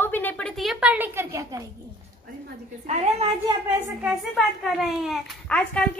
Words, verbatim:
वो भी नहीं पढ़ी तो ये पढ़ लिख कर क्या करेगी? अरे माँ जी आप ऐसे कैसे बात कर रहे हैं? आजकल